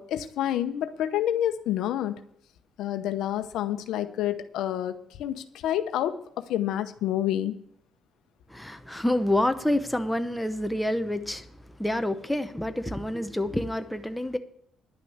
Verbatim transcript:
is fine, but pretending is not. Uh, the law sounds like it uh, came straight out of a magic movie. What so if someone is real, which they are okay, but if someone is joking or pretending, they